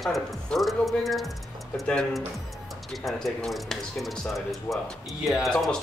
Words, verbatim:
kind of prefer to go bigger, but then you're kind of taking away from the skimming side as well. Yeah. It's almost